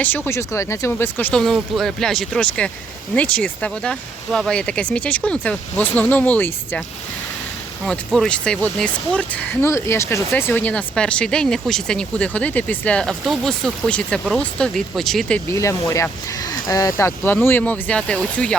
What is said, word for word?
Що хочу сказати, на цьому безкоштовному пляжі трошки нечиста вода, плаває таке сміттячко, ну це в основному листя. От, поруч цей водний спорт. Ну, я ж кажу, це сьогодні у нас перший день, не хочеться нікуди ходити після автобусу, хочеться просто відпочити біля моря. Е, так, плануємо взяти оцю яхту.